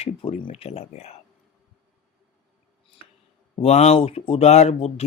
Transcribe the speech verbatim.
शिवपुरी में चला गया। वहाँ उस उदार बुद्धि